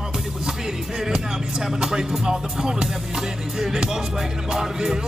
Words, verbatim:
When it was fitting, and now he's having to break from all the corners that we've been in. They both wagging the bar to